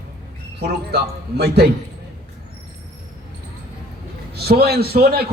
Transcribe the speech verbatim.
ꯐꯨꯔꯨꯞꯇ Meitei so and so